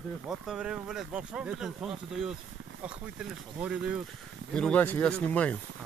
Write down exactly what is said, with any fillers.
Вот то время, блядь, большой, блядь. Солнце дает. Охуительный шот. Море дает. Не ругайся, я снимаю.